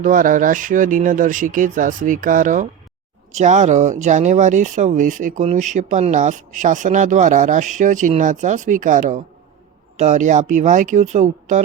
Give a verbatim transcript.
द्वारा राष्ट्रीय दिनदर्शिकेचा स्वीकार. चार जानेवारी सव्वीस एकोणीसशे पन्नास शासनाद्वारा राष्ट्रीय चिन्हाचा स्वीकार. तर या पी वाय क्यूचं उत्तर